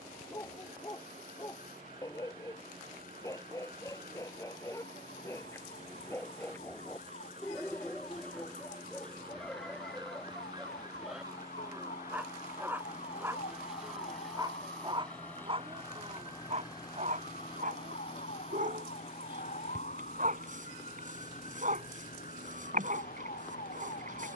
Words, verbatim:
(no speech)